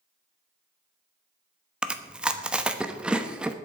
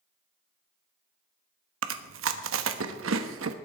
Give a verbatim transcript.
(no speech)